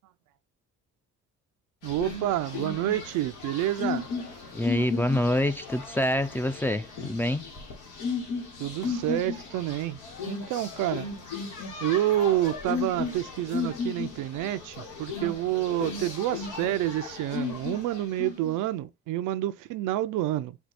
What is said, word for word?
Opa, boa noite, beleza? E aí, boa noite, tudo certo? E você? Tudo bem? Tudo certo também. Então, cara, eu tava pesquisando aqui na internet porque eu vou ter duas férias esse ano, uma no meio do ano e uma no final do ano.